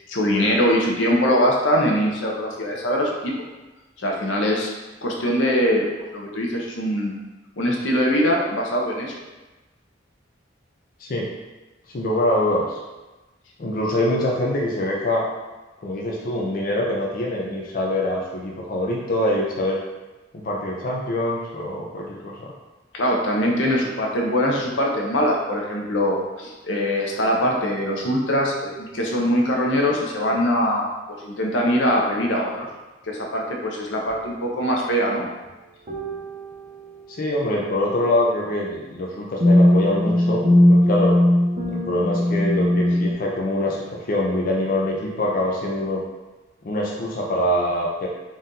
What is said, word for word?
su dinero y su tiempo lo gastan en irse a otras ciudades a ver a su equipo. O sea, al final es cuestión de, pues, lo que tú dices, es un, un estilo de vida basado en eso. Sí, sin lugar a dudas. Incluso hay mucha gente que se deja, como dices tú, un dinero que no tiene, ni saber a su equipo favorito, hay que saber un partido de Champions o cualquier cosa. Claro, también tiene sus partes buenas y sus partes malas. Por ejemplo, eh, está la parte de los ultras que son muy carroñeros y se van a, pues intentan ir a revivir a otros. Que esa parte pues es la parte un poco más fea, ¿no? Sí, hombre, por otro lado creo que los ultras también apoyan mucho, pero claro, el problema es que lo que empieza como una situación muy dañina al equipo acaba siendo una excusa para